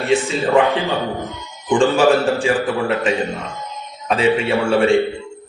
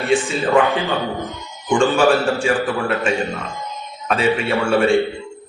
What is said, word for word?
യസിൽ റഹിമഹു, കുടുംബബന്ധം ചേർത്തുകൊള്ളട്ടെ എന്നാണ്. അതേ പ്രിയമുള്ളവരെ,